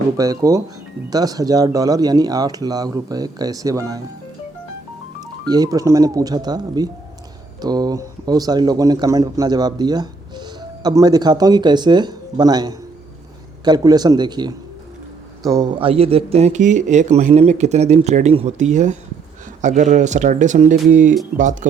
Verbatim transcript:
रुपए को दस हज़ार डॉलर यानी आठ लाख रुपए कैसे बनाएं? यही प्रश्न मैंने पूछा था अभी, तो बहुत सारे लोगों ने कमेंट में अपना जवाब दिया। अब मैं दिखाता हूँ कि कैसे बनाएं। कैलकुलेशन देखिए, तो आइए देखते हैं कि एक महीने में कितने दिन ट्रेडिंग होती है। अगर सैटरडे संडे की बात करूँ